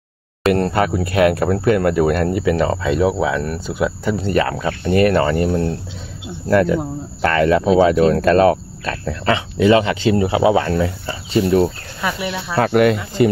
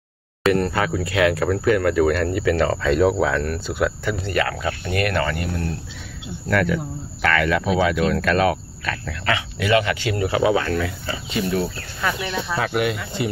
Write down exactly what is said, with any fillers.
เป็นพาคุณแคนกับเพื่อนๆมาดูนะนี่เป็นหน่อไผ่ลวกหวานสุขสันต์ท่านสยามครับอันนี้หน่อนี้มันน่าจะตายแล้วเพราะว่าโดนกระรอกกัดนะครับอ่ะเดี๋ยวลองหักชิมดูครับว่าหวานไหมชิมดูหักเลยนะคะหักเลยชิม